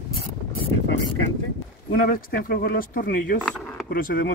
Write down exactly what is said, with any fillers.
el fabricante. Una vez que estén flojos los tornillos, procedemos